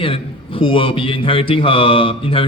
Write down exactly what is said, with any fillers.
who will be inheriting her inheritance